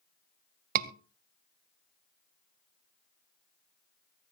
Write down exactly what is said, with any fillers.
(no speech)